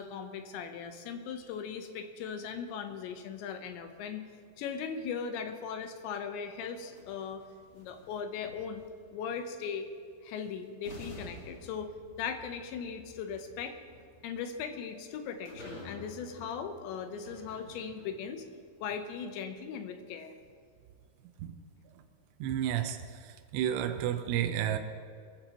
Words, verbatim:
complex ideas. Simple stories, pictures, and conversations are enough. When children hear that a forest far away helps uh, the, or their own world stay healthy, they feel connected. So that connection leads to respect, and respect leads to protection. And this is how uh, this is how change begins, quietly, gently, and with care. Mm, yes, you are totally uh,